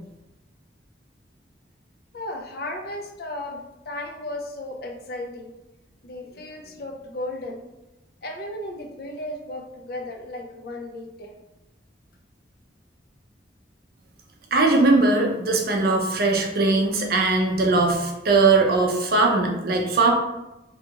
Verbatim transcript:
Yeah, harvest uh, time was so exciting. The fields looked golden. Everyone in the village worked together like one big team. I remember the smell of fresh grains and the laughter of farm like farm